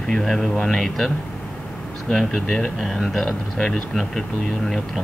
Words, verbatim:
If you have a one ether, it's going to there, and the other side is connected to your neutron.